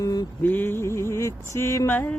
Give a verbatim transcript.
믿지 말